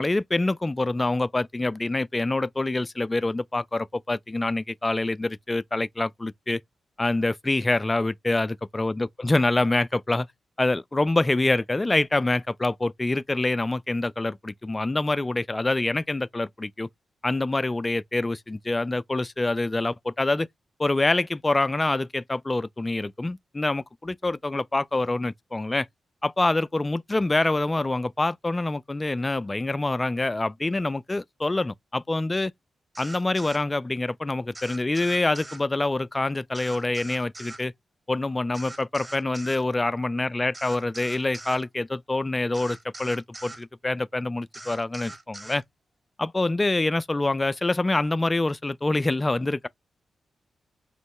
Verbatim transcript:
இது பெண்ணுக்கும் பொருந்தும். அவங்க பார்த்தீங்க அப்படின்னா, இப்ப என்னோட தோழிகள் சில பேர் வந்து பார்க்க வரப்போ பார்த்தீங்கன்னா, அன்னைக்கு காலையில எந்திரிச்சு தலைக்கெல்லாம் குளிச்சு, அந்த ஃப்ரீ ஹேர்லாம் விட்டு, அதுக்கப்புறம் வந்து கொஞ்சம் நல்லா மேக்கப்லாம் அது ரொம்ப ஹெவியா இருக்காது. லைட்டா மேக்கப்லாம் போட்டு இருக்கிறதுலயே நமக்கு எந்த கலர் பிடிக்குமோ, அந்த மாரி உடைகள் அதாவது எனக்கு எந்த கலர் பிடிக்கும், அந்த மாரி உடைய தேர்வு செஞ்சு, அந்த கொலுசு அது இதெல்லாம் போட்டு அதாவது ஒரு வேலைக்கு போறாங்கன்னா, அதுக்கு ஏத்தாப்புல ஒரு துணி இருக்கும். இந்த நமக்கு புடிச்ச ஒருத்தவங்கள பார்க்க வரோம்னு வச்சுக்கோங்களேன், அப்ப அதற்கு ஒரு முற்றும் வேற விதமா வருவாங்க. பார்த்தோனே நமக்கு வந்து என்ன பயங்கரமா வராங்க அப்படின்னு நமக்கு சொல்லணும். அப்போ வந்து அந்த மாரி வராங்க அப்படிங்கிறப்ப நமக்கு தெரிஞ்சது. இதுவே அதுக்கு பதிலா ஒரு காஞ்ச தலையோட எண்ணெய வச்சுக்கிட்டு, ஒண்ணும் பண்ணாம பெப்பரப்பேன்னு வந்து ஒரு அரை மணி நேரம் லேட்டா வர்றது, இல்ல காலுக்கு ஏதோ தோணுன ஏதோ ஒரு செப்பல் எடுத்து போட்டுக்கிட்டு பேந்த பேந்த முழிச்சுட்டு வராங்கன்னு வச்சுக்கோங்களேன். அப்போ வந்து என்ன சொல்லுவாங்க, சில சமயம் அந்த மாரியும் ஒரு சில தோழிகள்லாம் வந்திருக்காங்க.